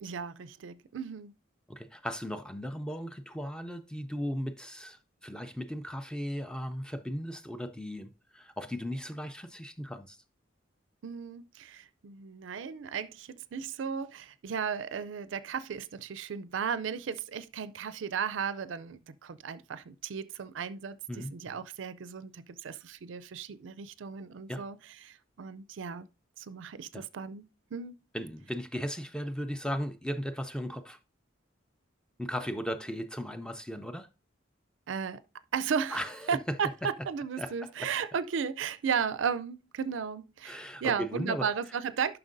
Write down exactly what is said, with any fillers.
Ja, richtig. Mhm. Okay. Hast du noch andere Morgenrituale, die du mit vielleicht mit dem Kaffee, ähm, verbindest oder die auf die du nicht so leicht verzichten kannst? Hm, nein, eigentlich jetzt nicht so. Ja, äh, der Kaffee ist natürlich schön warm. Wenn ich jetzt echt keinen Kaffee da habe, dann dann kommt einfach 'n Tee zum Einsatz. Die Mhm. sind ja auch sehr gesund. Da gibt's ja so viele verschiedene Richtungen und Ja. so. Und ja, so mache ich Ja. das dann. Mhm. Wenn wenn ich gehässig werde, würde ich sagen, irgendetwas für 'n Kopf. 'N Kaffee oder Tee zum Einmassieren, oder? Äh, also du bist süß. Okay, ja, ähm, genau. Ja, Okay, wunderbar. wunderbare Sache. Danke